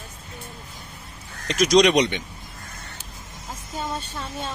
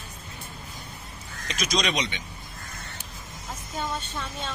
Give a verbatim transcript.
একটু জোরে বলবেন। আজকে আমার স্বামী